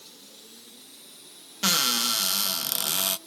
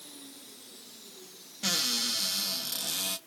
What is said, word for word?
(no speech)